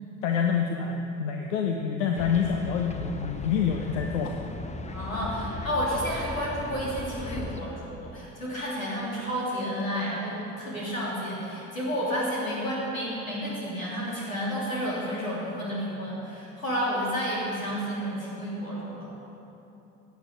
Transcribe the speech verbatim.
大家那么自然，每个领域，但凡你想了解的领域，一定有人在做。啊，那我之前还关注过一些情侣博主，就看起来他们超级恩爱，然后特别上进。结果我发现没关没没个几年，他们全都分手的分手，离婚的离婚。后来我再也不相信这种情侣博主了。